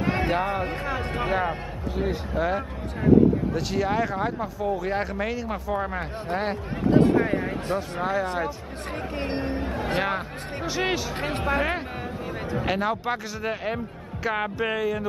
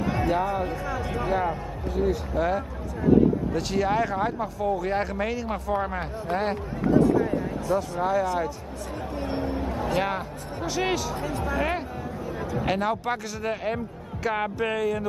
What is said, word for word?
Ja, ja, precies. Hè? Dat je je eigen hart mag volgen, je eigen mening mag vormen. Hè? Dat is vrijheid. Dat is vrijheid. Zelfbeschikking. Ja, precies. Hè? En nou pakken ze de M K B en de